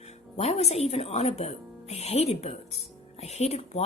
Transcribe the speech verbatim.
Why was I even on a boat? I hated boats. I hated water.